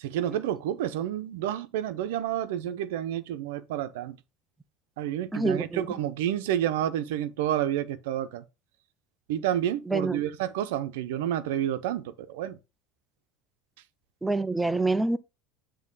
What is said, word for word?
Así que no te preocupes, son dos, apenas dos llamados de atención que te han hecho, no es para tanto. A mí me, me Ay, han hecho bueno, como quince llamados de atención en toda la vida que he estado acá. Y también por bueno, diversas cosas, aunque yo no me he atrevido tanto, pero bueno. bueno, ya al menos